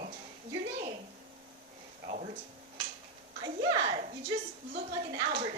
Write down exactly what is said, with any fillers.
Your name? Albert? Uh, yeah, you just look like an Albert.